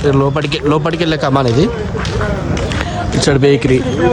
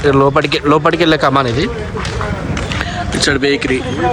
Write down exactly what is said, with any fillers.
లోపలికి లోపలికి వెళ్ళే కమాన్ ఇది. It's bakery.